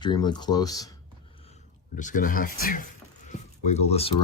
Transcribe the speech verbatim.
extremely close. We're just gonna have to wiggle this around.